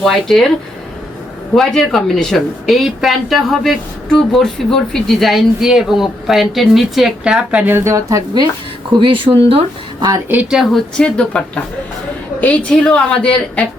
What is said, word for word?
হোয়াইটের হোয়াইটের কম্বিনেশন। এই প্যান্টটা হবে একটু বরফি বরফি ডিজাইন দিয়ে এবং প্যান্টের নিচে একটা প্যানেল দেওয়া থাকবে, খুবই সুন্দর। আর এইটা হচ্ছে দোপাট্টা। এই ছিল আমাদের এক